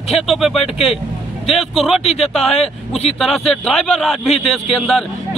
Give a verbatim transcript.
खेतों पे बैठ के देश को रोटी देता है, उसी तरह से ड्राइवर राज भी देश के अंदर